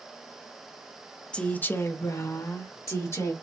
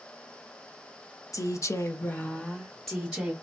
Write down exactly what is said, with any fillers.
D J Ra, D J